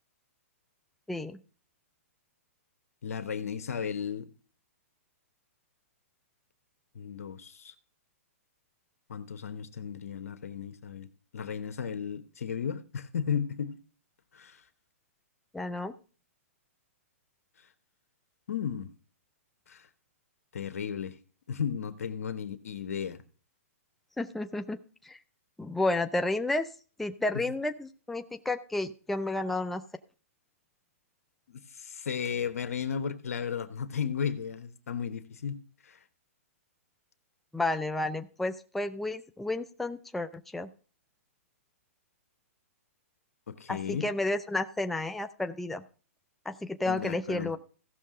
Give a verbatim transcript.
Sí. La reina Isabel dos. ¿Cuántos años tendría la reina Isabel? ¿La reina Isabel sigue viva? ¿Ya no? Hmm, terrible. No tengo ni idea. Bueno, ¿te rindes? Si te rindes, significa que yo me he ganado una cena. Se me reina porque la verdad no tengo idea. Está muy difícil. Vale, vale, pues fue Wis- Winston Churchill. Ok, Así que me debes una cena, ¿eh? Has perdido. Así que tengo que de elegir el acuerdo. lugar.